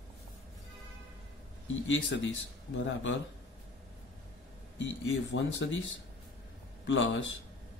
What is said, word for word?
ઈ એ સદિશ બરાબર ઈ એ વન સદિશ પ્લસ